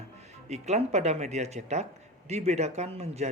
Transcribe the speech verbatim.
Iklan pada media cetak dibedakan menjadi